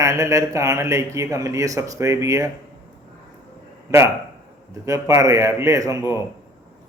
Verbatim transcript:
ചാനലെല്ലാവരും കാണാൻ, ലൈക്ക് ചെയ്യുക, കമൻറ്റ് ചെയ്യുക, സബ്സ്ക്രൈബ് ചെയ്യുക. ഇതാ ഇതൊക്കെ പറയാറില്ലേ സംഭവം.